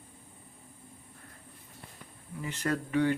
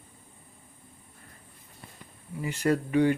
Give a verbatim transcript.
নিচে দুই